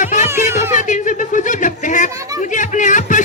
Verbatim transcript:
आप आपके दो सौ तीन सौ रुपए फजूल लगते हैं। मुझे अपने आप पर